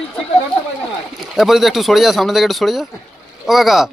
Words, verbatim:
এরপরে তো একটু সরে যা, সামনে থেকে একটু সরে যা। ও কাকা